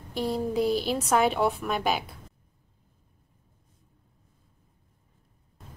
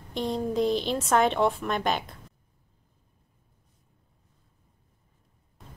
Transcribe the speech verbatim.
in the inside of my bag.